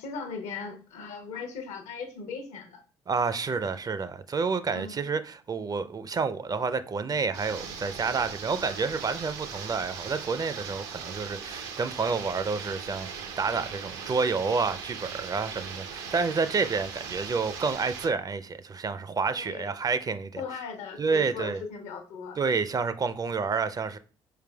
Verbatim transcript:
青岛那边呃无人区啥，但是也挺危险的。啊，是的，是的，所以我感觉其嗯，实我我像我的话，在国内还有在加拿大这边，我感觉是完全不同的爱好。在国内的时候，可能就是跟朋友玩儿都是像打打这种桌游啊、剧本儿啊什么的，但是在这边感觉就更爱自然一些，就像是滑雪呀、对，hiking 一点。户外的可以对对做的事情比较多。对，像是逛公园儿啊，像是